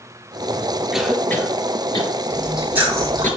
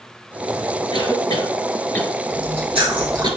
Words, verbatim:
(no speech)